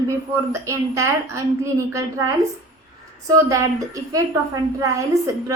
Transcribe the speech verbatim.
before the entire and clinical trials, so that the effect of an trials